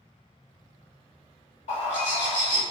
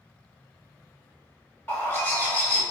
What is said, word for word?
(no speech)